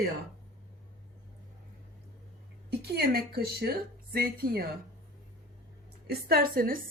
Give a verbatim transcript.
iki yemek kaşığı zeytinyağı. İsterseniz